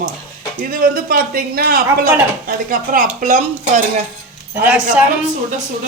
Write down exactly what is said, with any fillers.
இது வந்து பாத்தீங்கன்னா அப்பளம், அதுக்கப்புறம் அப்பளம் பாருங்க, ரசம் சுட சுட